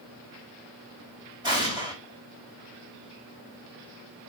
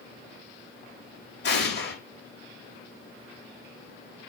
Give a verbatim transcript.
(no speech)